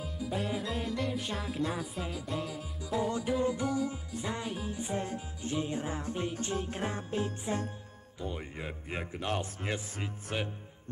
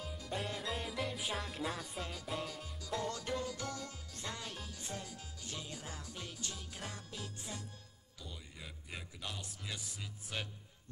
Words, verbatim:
Bereme však na sebe podobu zajíce, žirafy či krabice. To je pěkná směsice.